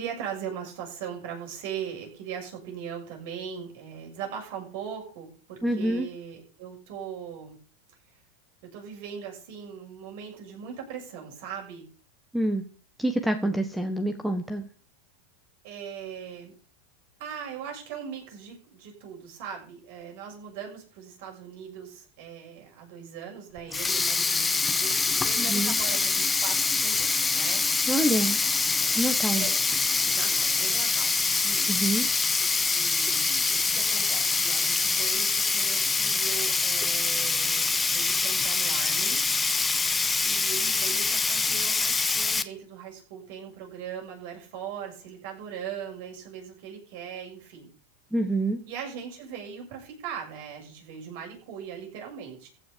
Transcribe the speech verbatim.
Queria trazer uma situação para você, queria a sua opinião também, eh, desabafar um pouco, Uhum, porque eu tô eu tô vivendo, assim, um momento de muita pressão, sabe. hum. Que que tá acontecendo? Me conta. Eh, ah, eu acho que é um mix de de tudo, sabe. Eh, nós mudamos para os Estados Unidos, eh, há dois anos, né, eu e o marido do de de dois anos Uhum. agora dia vinte e quatro de dezembro, né. Olha, Natal. É, Natal, bem Natal. Isso. Uhum, E o que que acontece, né, a gente veio porque meu filho, eh, ele quer entrar no Army, e ele veio para fazer o high school, e dentro do high school tem um programa do Air Force, ele tá adorando, é isso mesmo que ele quer, enfim. uhum, E a gente veio para ficar, né, a gente veio de Malicuia, literalmente.